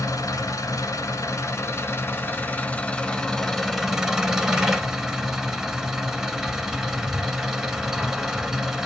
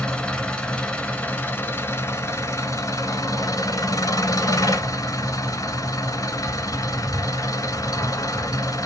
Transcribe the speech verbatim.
(no speech)